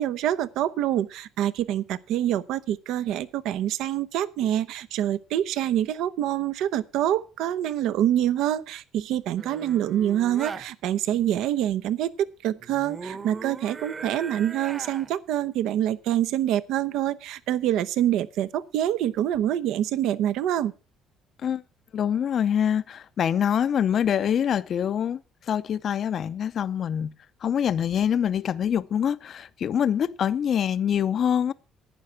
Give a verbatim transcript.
Đều rất là tốt luôn. À, khi bạn tập thể dục á, thì cơ thể của bạn săn chắc nè, rồi tiết ra những cái hormone rất là tốt, có năng lượng nhiều hơn. Thì khi bạn có năng lượng nhiều hơn á, bạn sẽ dễ dàng cảm thấy tích cực hơn, mà cơ thể cũng khỏe mạnh hơn, săn chắc hơn thì bạn lại càng xinh đẹp hơn thôi. Đôi khi là xinh đẹp về vóc dáng thì cũng là một cái dạng xinh đẹp mà, đúng hông? Ừm, đúng rồi ha. Bạn nói mình mới để ý là, kiểu, sau chia tay á bạn, cái xong mình hông có dành thời gian để mình đi tập thể dục luôn á, kiểu, mình thích ở nhà nhiều hơn á.